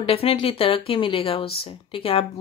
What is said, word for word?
Definitely तरक्की मिलेगा उससे, ठीक है। आप